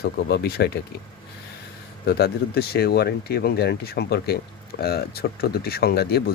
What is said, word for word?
পার্থক্য বা বিষয়টা কি। তো তাদের উদ্দেশ্যে ওয়ারেন্টি এবং গ্যারান্টি সম্পর্কে ছোট্ট দুটি সংজ্ঞা দিয়ে